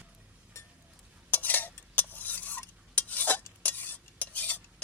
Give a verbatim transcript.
(no speech)